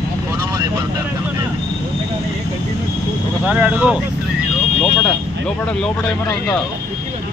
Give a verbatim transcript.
ఒకసారి అడుగు లోపల లోపల లోపల ఏమైనా ఉందా?